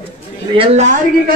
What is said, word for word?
ಎಲ್ಲಾರಿಗೆ